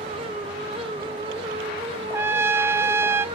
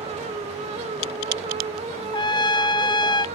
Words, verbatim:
(no speech)